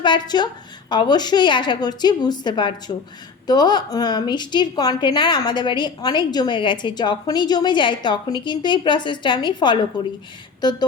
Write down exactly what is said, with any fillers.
পারছো? অবশ্যই আশা করছি বুঝতে পারছো। তো মিষ্টির কন্টেনার আমাদের বাড়ি অনেক জমে গেছে, যখনই জমে যায় তখনই কিন্তু এই প্রসেসটা আমি ফলো করি। তো